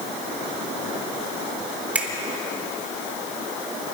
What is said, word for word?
(no speech)